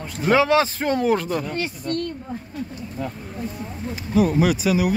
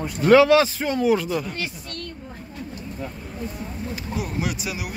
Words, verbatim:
Для вас все можна. Спасибо. Ну, ми це не